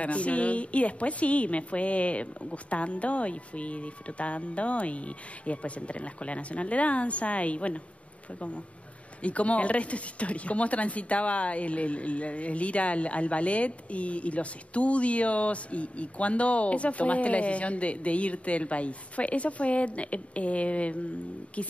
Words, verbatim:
Sí, y después sí, me fue gustando y fui disfrutando y, y después entré en la Escuela Nacional de Danza y bueno, fue como... ¿Y cómo, el resto es historia? ¿Cómo transitaba el, el, el, el ir al, al ballet y, y los estudios? ¿Y, y cuándo fue, tomaste la decisión de, de irte del país? Fue, eso fue... Eh, eh, quizás